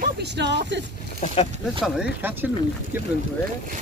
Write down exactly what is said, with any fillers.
Bobby started. That's funny, catch him and give them to her.